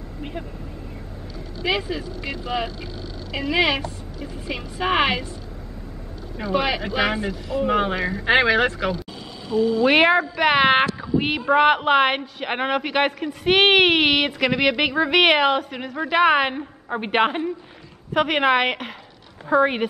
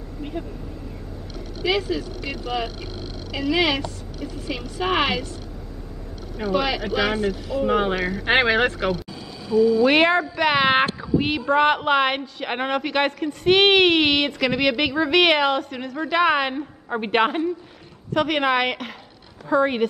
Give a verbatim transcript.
We have it right here. This is good luck, and this is the same size. No, but a dime is smaller. Anyway, let's go. We are back. We brought lunch. I don't know if you guys can see. It's gonna be a big reveal as soon as we're done. Are we done? Sophie and I hurried as